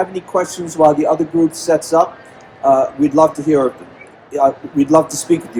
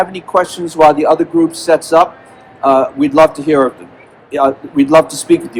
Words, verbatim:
have any questions while the other group sets up, uh, we'd love to hear of them. Uh, we'd love to speak with you.